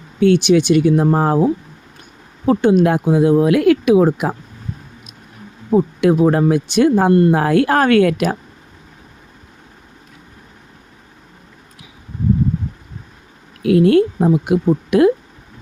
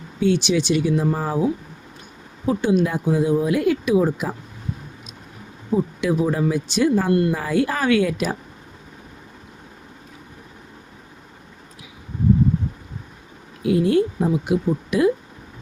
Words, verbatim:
Peach വെച്ചിരിക്കുന്ന മാവും പുട്ടുണ്ടാക്കുന്നത് പോലെ ഇട്ട് കൊടുക്കാം. പുട്ട് പുടം വെച്ച് നന്നായി ആവി കയറ്റാം. ഇനി നമുക്ക് പുട്ട്